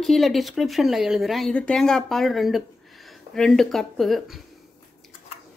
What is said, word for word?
கீழே டிஸ்கிரிப்ஷனில் எழுதுகிறேன். இது தேங்காய் பால் ரெண்டு ரெண்டு கப்பு.